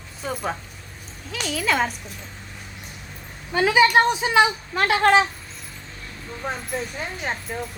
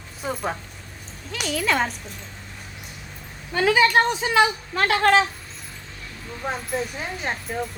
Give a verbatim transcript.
Super. ఈయనే వారుసుకుంటావు. మరి నువ్వు ఎట్లా కూర్చున్నావు మంట కాడ? నువ్వు అంతేసే